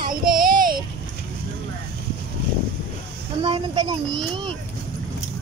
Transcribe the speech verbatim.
ไหนเด้ทำไมมันเป็นอย่างนี้